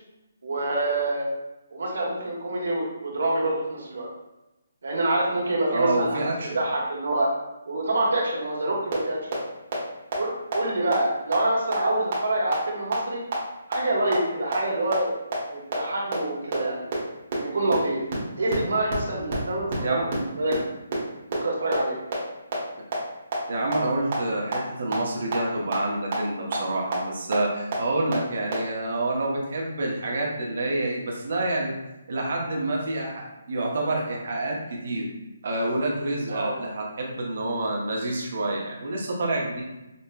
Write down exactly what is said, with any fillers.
و... ومثلا ممكن كوميدي ودرامي برضه في نفس الوقت، لان انا عارف ممكن يبقى في اكشن يضحك ان هو، وطبعا في اكشن، هو ذا روك في اكشن. قول لي بقى لو انا مثلا عاوز اتفرج على فيلم مصري حاجه لايت كده، حاجه اللي هو يضحكني وكده يعني يكون لطيف، ايه في دماغك مثلا من يا عم ممكن اتفرج عليه؟ يا عم انا قلت حته المصري دي هتبقى عندك انت بصراحه، بس اقول لك يعني هو لو بتحب الحاجات اللي هي ايه، بس ده يعني الى حد ما في يعتبر ايحاءات كتير. ولاد رزق هتحب ان هو لذيذ شويه ولسه طالع جديد،